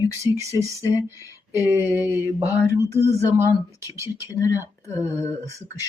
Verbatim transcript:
yüksek sesle e, bağırıldığı zaman bir kenara e, sıkışıyor.